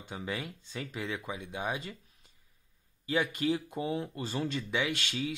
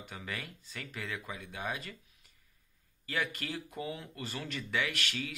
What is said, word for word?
também, sem perder qualidade. E aqui com o zoom de dez x